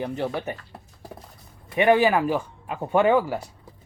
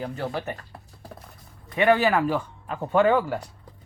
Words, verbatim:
આમ જો બતાય ફેરવીએ ને આમ જો આખો ફરે હો ગ્લાસ